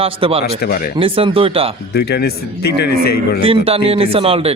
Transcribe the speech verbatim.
আসতে পারবে আসতে পারে। নিছেন দুইটা দুইটা নিচে তিনটা নিচে এই পর্যন্ত তিনটা নিয়ে নিছেন অলরেডি।